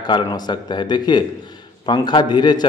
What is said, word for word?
कारण हो सकता है। देखिए पंखा धीरे चल